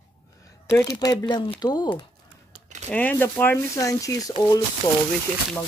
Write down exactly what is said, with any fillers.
thirty-five lang to. And the Parmesan cheese also, which is